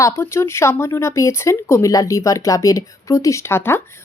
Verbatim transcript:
আপনজন সম্মাননা পেয়েছেন কুমিল্লা লিভার ক্লাবের প্রতিষ্ঠাতা